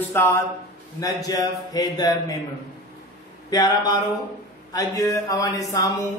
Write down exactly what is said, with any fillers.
उस्ताद Najaf Haider Memon. प्यारा ॿारो, अॼु अवां जे साम्हूं